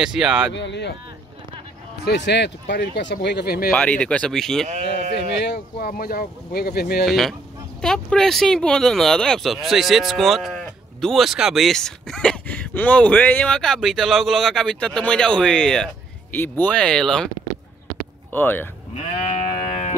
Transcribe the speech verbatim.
Esse ado. seiscentos, parede com essa borrega vermelha. Parede com essa bichinha. É, vermelha com a mãe da borrega vermelha aí. Uhum. Tá precinho bom danado, olha pessoal, é. seiscentos conto, duas cabeças. Uma ovelha e uma cabrita, logo logo a cabrita tá tamanho de ovelha. E boa é ela, hein? Olha.